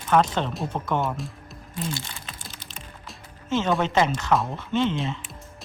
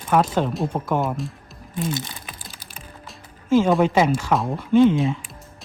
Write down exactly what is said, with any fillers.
พาร์ทเสริมอุปกรณ์นี่นี่เอาไปแต่งเขานี่ไง